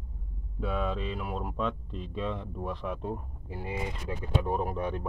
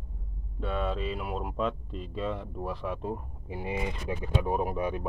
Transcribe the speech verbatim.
dari nomor empat tiga dua satu ini sudah kita dorong dari